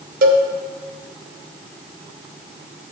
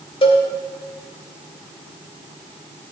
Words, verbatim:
(no speech)